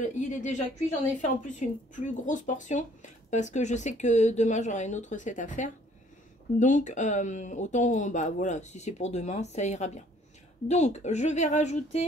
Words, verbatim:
Il est déjà cuit, j'en ai fait en plus une plus grosse portion parce que je sais que demain j'aurai une autre recette à faire. Donc euh, autant, bah voilà, si c'est pour demain, ça ira bien. Donc je vais rajouter